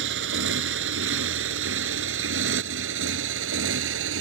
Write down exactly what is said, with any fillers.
(no speech)